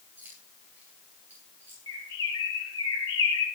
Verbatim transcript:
(no speech)